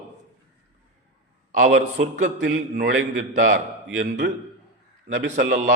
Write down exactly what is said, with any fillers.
அவர் சொர்க்கத்தில் நுழைந்திட்டார் என்று நபி ஸல்லல்லாஹு